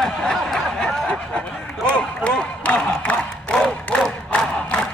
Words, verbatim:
Oh, oh, ah, ah, oh, oh.